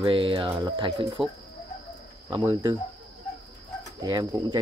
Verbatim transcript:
về uh, Lập Thạch Vĩnh Phúc ba mươi tháng tư thì em cũng tranh